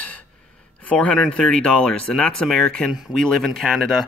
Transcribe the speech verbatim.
four hundred thirty dollars, and that's American. We live in Canada.